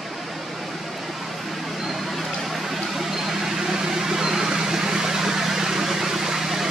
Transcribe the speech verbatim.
(no speech)